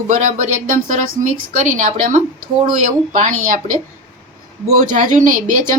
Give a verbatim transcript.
બરાબર એકદમ સરસ મિક્સ કરીને આપણે આમાં થોડું એવું પાણી આપણે બહુ જાજુ નહીં બે ચમચી